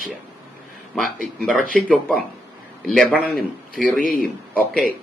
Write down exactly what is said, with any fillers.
റഷ്യയ്ക്കൊപ്പം ലെബണനും സിറിയയും ഒക്കെ